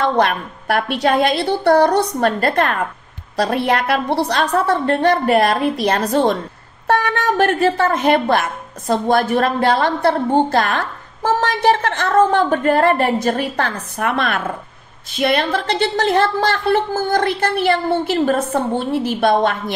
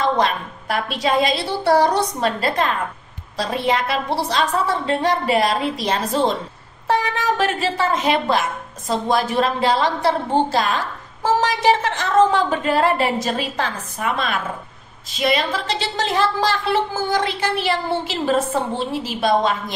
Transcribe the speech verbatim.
Awan, tapi cahaya itu terus mendekat. Teriakan putus asa terdengar dari Tianzun. Tanah bergetar hebat. Sebuah jurang dalam terbuka, memancarkan aroma berdarah dan jeritan samar. Xiao yang terkejut melihat makhluk mengerikan yang mungkin bersembunyi di bawahnya.